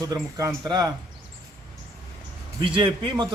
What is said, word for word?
ಮುಖಾಂತರ ಬಿಜೆಪಿ ಮತ್ತು